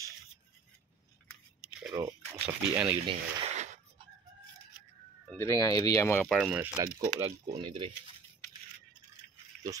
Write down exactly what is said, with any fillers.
Pero masapian na yun eh. Hindi rin ang area mga farmers. Lagko, lagko ni Dre. Ito